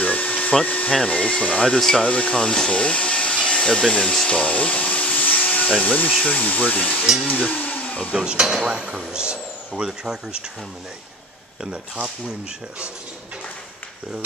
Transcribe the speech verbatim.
The front panels on either side of the console have been installed. And let me show you where the end of those trackers, or where the trackers terminate, in that top wind chest. There